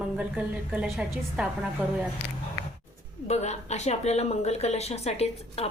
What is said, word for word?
मंगल कल कलशाची स्थापना करूयात। बघा, अशी आपल्याला मंगल कलशासाठीच